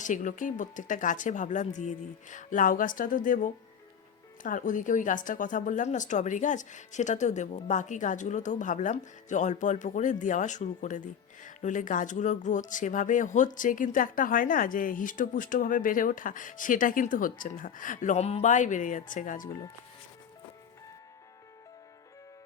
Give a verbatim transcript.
সেগুলোকেই প্রত্যেকটা গাছে ভাবলাম দিয়ে দিই। লাউ গাছটা তো দেবো, আর ওদিকে ওই গাছটার কথা বললাম না স্ট্রবেরি গাছ, সেটাতেও দেবো। বাকি গাছগুলোতেও ভাবলাম যে অল্প অল্প করে দেওয়া শুরু করে দিই, নইলে গাছগুলোর গ্রোথ সেভাবে হচ্ছে কিন্তু একটা হয় না যে হৃষ্টপুষ্টভাবে বেড়ে ওঠা, সেটা কিন্তু হচ্ছে না, লম্বাই বেড়ে যাচ্ছে গাছগুলো।